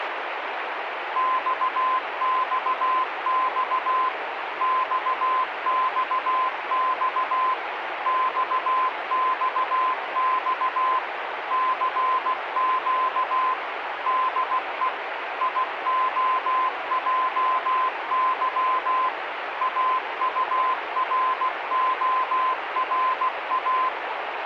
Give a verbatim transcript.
(no speech)